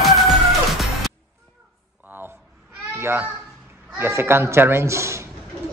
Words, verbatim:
Wow. Yeah. Yeah, second challenge.